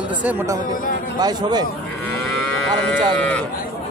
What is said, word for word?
মোটামুটি বাইশ হবে আর নিচে আসবে।